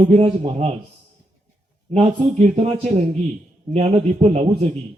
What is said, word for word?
योगीराज महाराज नाचू कीर्तनाचे रंगी ज्ञानदीप लावू जगी